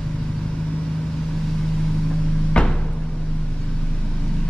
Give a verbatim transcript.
(no speech)